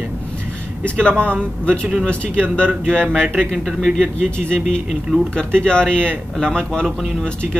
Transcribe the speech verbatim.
इसके अलावा हम वर्चुअल यूनिवर्सिटी के अंदर जो है मैट्रिक, इंटरमीडिएट, ये चीज़ें भी इंक्लूड करते जा रहे हैं। अल्लामा इकबाल ओपन यूनिवर्सिटी के